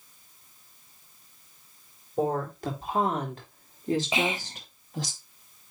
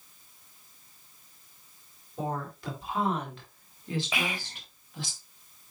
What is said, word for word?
Or the pond is just a